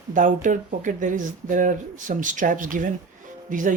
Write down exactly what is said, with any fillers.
The outer pocket there is there are some straps given. These are